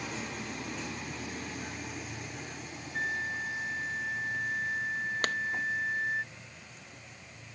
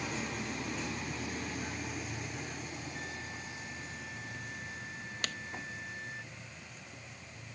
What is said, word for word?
(no speech)